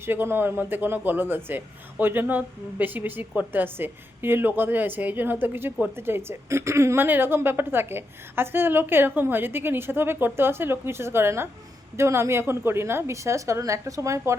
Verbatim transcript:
সে কোনো ওর মধ্যে কোনো গলদ আছে, ওই জন্য বেশি বেশি করতে আসছে, কিছু লোকাতে চাইছে, এই জন্য হয়তো কিছু করতে চাইছে, মানে এরকম ব্যাপারটা থাকে। আজকাল লোকে এরকম হয়, যদি কেউ নিষেধভাবে করতে আসে লোক বিশ্বাস করে না, যেমন আমি এখন করি না বিশ্বাস, কারণ একটা সময়ের পরে